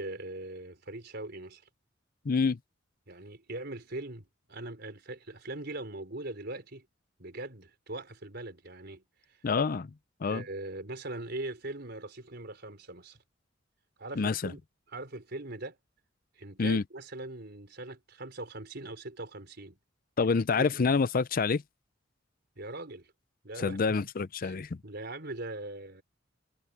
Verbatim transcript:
آه، فريد شوقي مثلا، امم يعني يعمل فيلم. انا الف... الافلام دي لو موجوده دلوقتي بجد توقف البلد يعني. اه اه آه، مثلا ايه فيلم رصيف نمرة خمسة مثلا، عارف مثلا. مثلا عارف الفيلم ده انتاج امم مثلا سنة خمسة وخمسين او ستة وخمسين. طب انت عارف ان انا ما اتفرجتش عليه؟ يا راجل، لا لا. صدقني ما اتفرجتش عليه. لا يا عم، ده